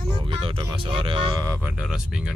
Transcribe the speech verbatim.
Oh, kita udah masuk area Bandara Sepinggan.